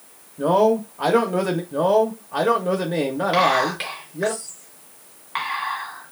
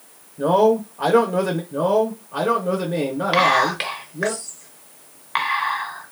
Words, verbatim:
No, I don't know the no, I don't know the name. Not I. Yep.